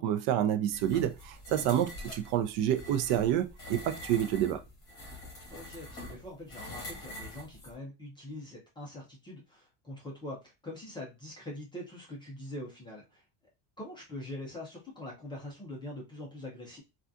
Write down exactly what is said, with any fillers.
me faire un avis solide. Ça, ça montre que tu prends le sujet au sérieux et pas que tu évites le débat. OK, parce que des fois, en fait, j'ai remarqué qu'il y a des gens qui quand même utilisent cette incertitude contre toi, comme si ça discréditait tout ce que tu disais au final. Comment je peux gérer ça? Surtout quand la conversation devient de plus en plus agressive.